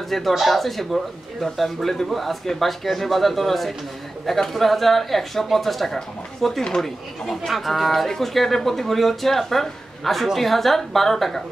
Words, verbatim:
যে দরটা আছে সেই দরটা আমি বলে দেব। আজকে বাইশ ক্যারেটের বাজার দর আছে একাত্তর হাজার একশো পঞ্চাশ টাকা প্রতি ভরি, আর একুশ ক্যারেটের প্রতি ভরি হচ্ছে আপনার আটষট্টি হাজার বারো টাকা।